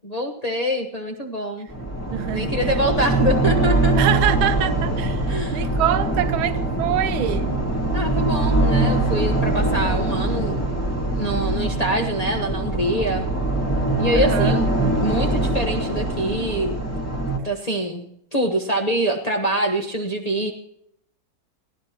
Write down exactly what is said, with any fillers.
Voltei, foi muito bom. Nem queria ter voltado. Me conta, como é que foi? Ah, foi bom, né? Eu fui pra passar um ano no, no estágio, né? Lá na Hungria. E aí, assim, Aham. muito diferente daqui. Assim, tudo, sabe? Trabalho, estilo de vida.